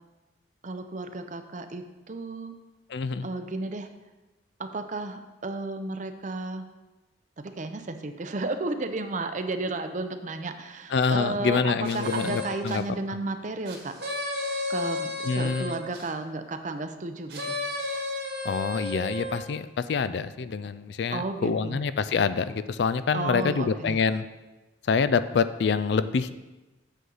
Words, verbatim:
Kalau keluarga Kakak itu, Mhm mhm. eee, gini deh, apakah, eee, mereka tapi kayaknya sensitif aku jadi ma eee, jadi ragu untuk nanya, Heeh heeh, eee, gimana emang apakah gimana? ada Nggak papa nggak kaitannya papa. dengan materil, Kak? Kem ke keluarga Mmm. ka nggak Kakak nggak setuju gitu? Oh, iya iya, pasti pasti ada sih dengan misalnya Oh, keuangan gitu. ya pasti ada gitu, soalnya kan mereka Oh, juga oke. pengen saya dapet yang lebih.